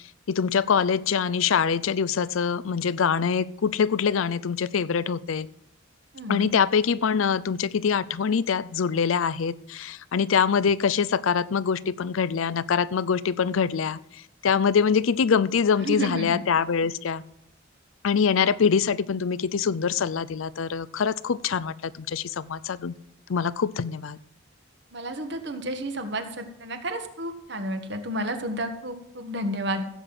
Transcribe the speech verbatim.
की तुमच्या कॉलेजच्या आणि शाळेच्या दिवसाचं म्हणजे गाणे कुठले-कुठले गाणे तुमचे फेव्हरेट होते? हं. आणि त्यापैकी पण अ, तुमच्या किती आठवणी त्यात जुडलेल्या आहेत आणि त्यामध्ये कसे सकारात्मक गोष्टी पण घडल्या, नकारात्मक गोष्टी पण घडल्या. त्यामध्ये म्हणजे किती गमती-जमती झाल्या त्यावेळेसच्या आणि येणाऱ्या पिढीसाठी पण तुम्ही किती सुंदर सल्ला दिला. तर अ, खरंच खूप छान वाटलं तुमच्याशी संवाद साधून. तुम्हाला खूप धन्यवाद. मला सुद्धा तुमच्याशी संवाद साधताना खरंच खूप छान वाटलं. तुम्हाला सुद्धा खूप खूप धन्यवाद.